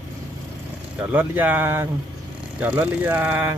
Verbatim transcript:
จอดรถหรือยังจอดรถหรือยัง